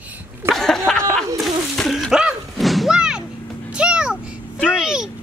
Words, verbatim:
One, two, three.